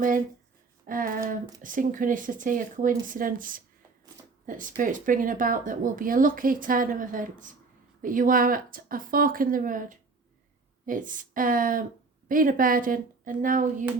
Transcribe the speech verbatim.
uh, synchronicity, a coincidence that Spirit's bringing about that will be a lucky turn of events. But you are at a fork in the road. It's um, been a burden, and now you